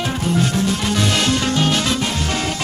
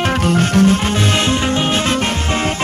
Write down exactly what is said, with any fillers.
(no speech)